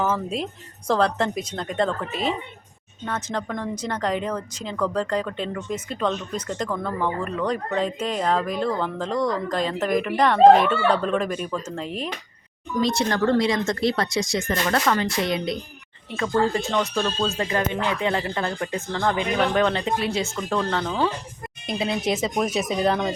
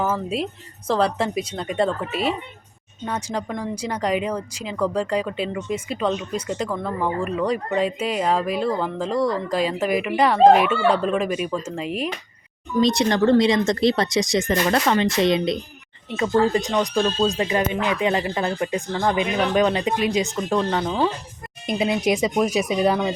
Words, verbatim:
బాగుంది. So worth అనిపించింది నాకైతే అదొకటి. నా చిన్నప్పటి నుంచి నాకు ఐడియా వచ్చి నేను కొబ్బరికాయ ఒక టెన్ రూపీస్కి ట్వెల్వ్ రూపీస్కి అయితే కొన్నాం మా ఊర్లో. ఇప్పుడైతే యాభైలు వందలు ఇంకా ఎంత వెయిట్ ఉంటే అంత వెయిట్ డబ్బులు కూడా పెరిగిపోతున్నాయి. మీ చిన్నప్పుడు మీరు ఎంతకి పర్చేస్ చేశారో కూడా కామెంట్ చేయండి. ఇంకా పూజ తెచ్చిన వస్తువులు పూజ దగ్గర అవన్నీ అయితే ఎలాగంటే అలాగే పెట్టేస్తున్నాను. అవన్నీ వన్ బై వన్ అయితే క్లీన్ చేసుకుంటూ ఉన్నాను. ఇంకా నేను చేసే పూజ చేసే విధానం